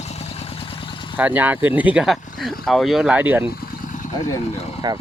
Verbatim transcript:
ทานยาขึ้นนี่ก็เอาอยู่หลายเดือนหลายเดือนเดียวครับ